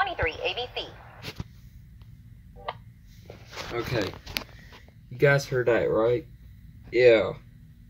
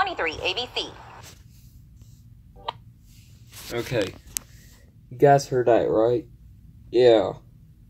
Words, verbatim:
twenty-three A B C. Okay. You guys heard that, right? Yeah.